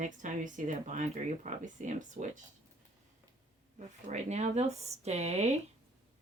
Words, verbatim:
Next time you see that binder, you'll probably see them switched. But for right now, they'll stay.